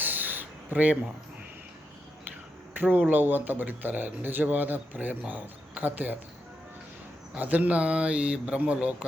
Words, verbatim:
ಪ್ರೇಮ, true love ಅಂತ ಬರೀತಾರೆ. ನಿಜವಾದ ಪ್ರೇಮ ಕಥೆ ಅದು. ಅದನ್ನು ಈ ಬ್ರಹ್ಮಲೋಕ